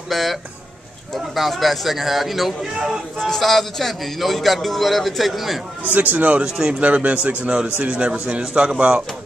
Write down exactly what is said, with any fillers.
Bad, but we bounced back second half. You know, it's the size of champions. You know, you got to do whatever it takes to win. six and oh. This team's never been six and oh. The city's never seen it. Let's talk about